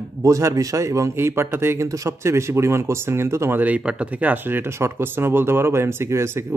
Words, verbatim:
বোঝার বিষয় এবং এই পার্টটা থেকে কিন্তু সবচেয়ে বেশি পরিমাণ কোশ্চেন কিন্তু তোমাদের এই পার্টটা থেকে আসে, যেটা শর্ট কোশ্চেনও বলতে পারো বা এমসিকিউ এসিকিউ